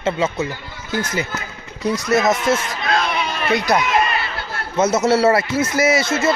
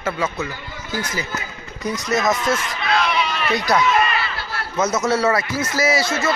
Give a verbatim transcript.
একটা ব্লক করলো Kingsley Kingsley versus কেইটা বল দখলের লড়াই কিংসলে সুযোগ